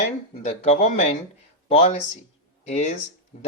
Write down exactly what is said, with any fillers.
And the government policy is